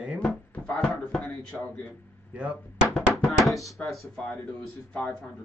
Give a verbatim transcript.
Game? five hundred N H L game. Yep. And I just specified it. It was just five hundred